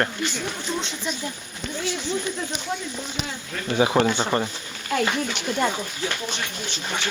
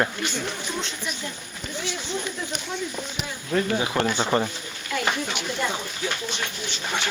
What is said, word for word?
Тому що це де? Ви мусите заходити, бо вже... Заходимо, заходимо. Ей, Юлічка, де ти?